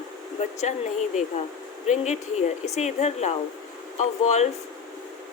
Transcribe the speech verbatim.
बच्चा नहीं देखा। ब्रिंग इट हियर, इसे इधर लाओ। अ वॉल्फ